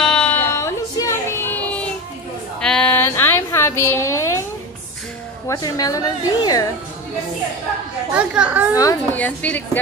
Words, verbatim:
Oh, look yummy! And I'm having watermelon and beer. Oh, yan, Felix.